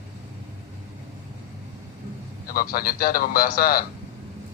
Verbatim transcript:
Ya, bab selanjutnya ada pembahasan